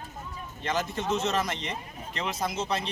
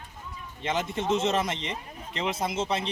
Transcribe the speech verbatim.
याला देखील दुजोरा नाहीये, केवळ सांगोपांगी